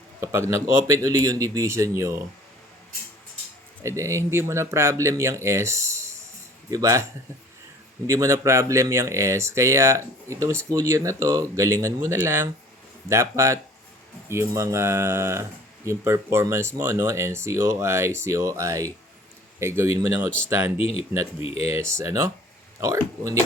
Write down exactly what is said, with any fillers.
Kapag nag-open uli yung division nyo, edi hindi mo na problem yung S. Diba? Hindi mo na problem yung S. Kaya itong school year na to, galingan mo na lang. Dapat yung mga yung performance mo, no, N C O I, C O I, eh gawin mo ng outstanding if not B S, ano? Or kung hindi